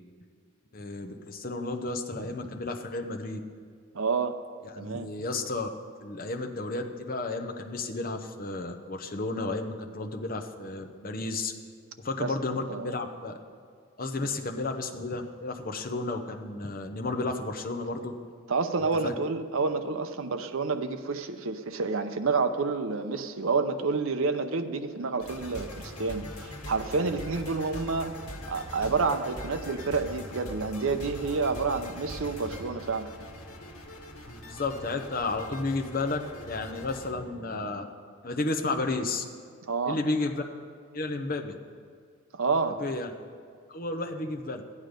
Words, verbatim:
آه، كريستيانو رونالدو يا اسطى ايام ما كان بيلعب في ريال مدريد. اه تمام. يعني يا اسطى في الايام الدوريات دي بقى، ايام ما كان ميسي بيلعب في آه، برشلونه، وايام ما كان رونالدو بيلعب في آه، باريس. وفاكر برضه نيمار كان مثلا. بيلعب، قصدي ميسي كان بيلعب اسمه ايه ده، بيلعب في برشلونه، وكان آه، نيمار بيلعب في برشلونه برضه. انت اصلا انت اول ما فاكر؟ تقول اول ما تقول اصلا برشلونه بيجي في وش في, في ش- يعني في دماغي على طول ميسي، واول ما تقول لي ريال مدريد بيجي في دماغي على طول كريستيانو. حرفيا الاثنين دول هم عباره عن ايقونات للفرق دي بجد. الانديه دي هي عباره عن ميسي وبرشلونه فعلا. بالظبط. يعني انت على طول بيجي في بالك، يعني مثلا آه، لما تيجي تسمع باريس، ايه اللي اه. بيجي في بالك؟ كيليان امبابي. اه. طبيعي يعني، اول واحد بيجي في بالك.